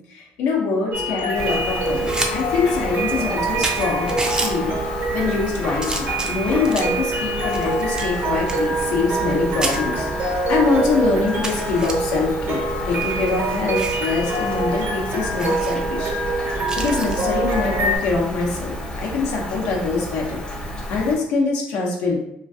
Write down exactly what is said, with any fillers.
You know, words carry a lot of weight. I feel silence is also a strong shield when used wisely. Knowing when to speak and when to stay quietly saves many problems. I'm also learning the skill of self-care. Taking care of health, rest, and mental peace is not selfish. It is necessary when I take care of myself. I can support others better. Another skill is trust building.